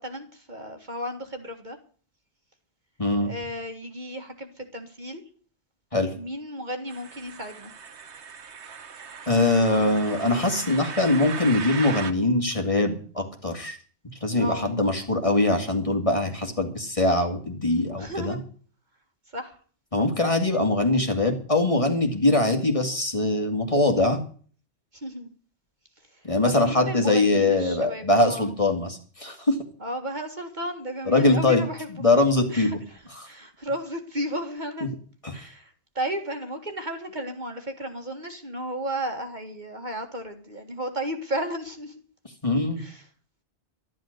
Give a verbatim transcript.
تالنت، فهو عنده خبرة في ده. امم آه، يجي يحكم في التمثيل. حلو. مين مغني ممكن يساعدنا؟ أه انا حاسس ان احنا ممكن نجيب مغنيين شباب اكتر، مش لازم يبقى اه، حد مشهور قوي عشان دول بقى هيحاسبك بالساعة وبالدقيقة وكده. صح. فممكن عادي يبقى مغني شباب او مغني كبير عادي بس آه، متواضع. يعني مثلا مين حد زي المغنيين الشباب؟ بهاء اه سلطان مثلا. اه، بهاء سلطان ده جميل راجل قوي، انا تايت، بحبه. ده رمز الطيبة. رمز الطيبة فعلا. طيب احنا ممكن نحاول نكلمه على فكرة، ما اظنش ان هو هي... هيعترض، يعني هو طيب فعلا. مم.